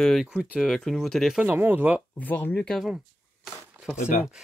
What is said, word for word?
Euh, écoute, avec le nouveau téléphone, normalement, on doit voir mieux qu'avant. Forcément. Eh ben.